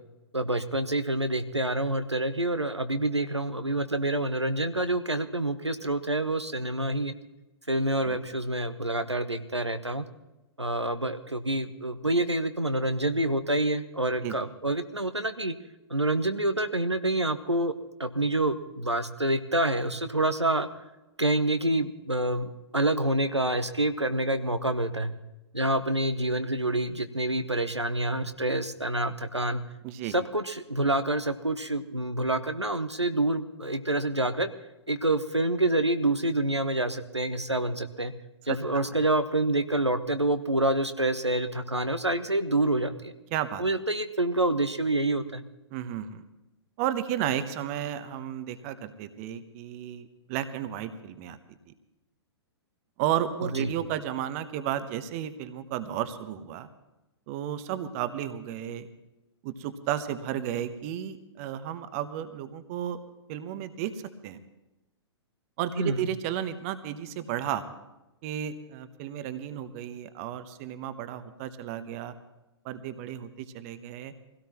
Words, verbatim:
ब बचपन से ही फ़िल्में देखते आ रहा हूँ हर तरह की और अभी भी देख रहा हूँ। अभी मतलब मेरा मनोरंजन का जो कह सकते हैं मुख्य स्रोत है वो सिनेमा ही है। फ़िल्में और वेब शोज़ मैं लगातार देखता रहता हूँ। अ, अब क्योंकि अ, वही है कि देखो मनोरंजन भी होता ही है और जी, क जी। और इतना होता है ना कि मनोरंजन भी होता है कहीं न कहीं आपको अपनी जो वास्तविकता है उससे थोड़ा-सा कहेंगे कि अ, अलग होने का, एस्केप करने का एक मौका मिलता है। जहाँ अपने जीवन से जुड़ी जितनी भी परेशानियाँ, स्ट्रेस, तनाव, थकान जी, सब जी। कुछ भुलाकर सब कुछ उम, भुलाकर ना उनसे दूर एक तरह से जाकर एक फ़िल्म के ज़रिए एक दूसरी दुनिया में जा सकते हैं, एक हिस्सा बन सकते हैं। जब सच और कहा। उसका जब आप फ़िल्म देखकर लौटते हैं तो वो पूरा जो स्ट्रेस है, जो थकान है, वो सारी की सारी दूर हो जाती है। क्या बात! तो मुझे लगता है ये फ़िल्म का उद्देश्य भी यही होता है। हुँ, हुँ, हुँ। और देखिए ना एक समय हम देखा करते थे कि ब्लैक एंड व्हाइट फ़िल्में आती थी और वो जी। रेडियो का ज़माना के बाद जैसे ही फ़िल्मों का दौर शुरू हुआ, तो सब उतावले हो गए, उत्सुकता से भर गए कि अ, हम अब लोगों को फ़िल्मों में देख सकते हैं। और हुँ, धीरे-धीरे चलन इतना तेज़ी से बढ़ा कि अ, फ़िल्में रंगीन हो गई और सिनेमा बड़ा होता चला गया, पर्दे बड़े होते चले गए